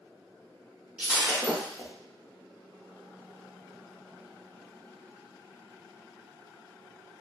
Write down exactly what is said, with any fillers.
(no speech)